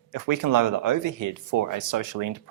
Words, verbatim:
If we can lower the overhead for a social enterprise,